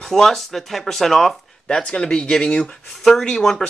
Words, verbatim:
plus the ten percent off, that's going to be giving you thirty-one percent